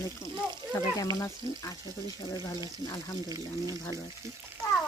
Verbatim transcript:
সবাই কেমন আছেন? আশা করি সবাই ভালো আছেন। আলহামদুলিল্লাহ আমিও ভালো আছি।